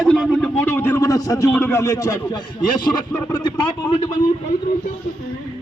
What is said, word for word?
నుండి మూడవ దినమున సజీవుడుగా లేచాడు. యేసు రక్తం ప్రతి పాపం నుండి మనం